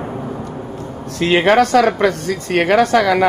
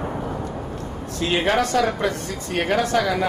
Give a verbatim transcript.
Si llegaras a, si llegaras a ganar